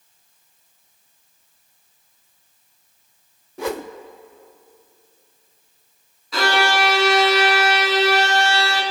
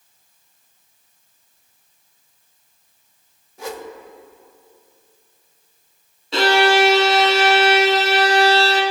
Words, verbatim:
(no speech)